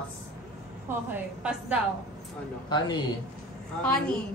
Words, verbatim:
Okay, pass daw. Ano? Honey. Honey.